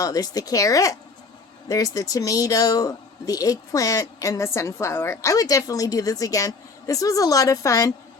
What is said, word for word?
Oh, there's the carrot, there's the tomato, the eggplant, and the sunflower. I would definitely do this again. This was a lot of fun.